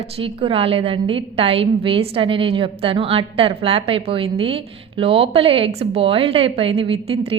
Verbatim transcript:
చీకు రాలేదండి, time waste అని నేను చెప్తాను. అట్టర్ ఫ్లాప్ అయిపోయింది. లోపల ఎగ్స్ బాయిల్డ్ అయిపోయింది విత్ ఇన్ త్రీ